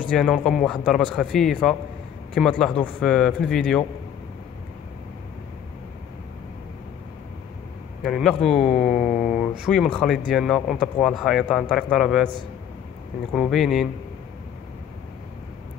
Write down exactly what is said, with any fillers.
ديالنا ونقوم بواحد الضربات خفيفه كما تلاحظوا في, في الفيديو. يعني ناخذوا شويه من الخليط ديالنا ونطبقوه على الحائط عن طريق ضربات يعني يكونوا باينين.